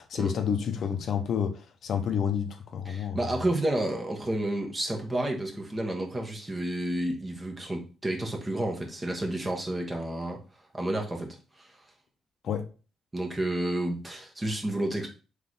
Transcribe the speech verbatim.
c'est les stades au-dessus, tu vois. Donc c'est un peu, c'est un peu l'ironie du truc, quoi. Vraiment, bah, euh... après, au final, entre, c'est un peu pareil, parce qu'au final, un empereur, juste, il veut, il veut que son territoire soit plus grand, en fait. C'est la seule différence avec un, un monarque, en fait. Ouais. Donc, euh, c'est juste une volonté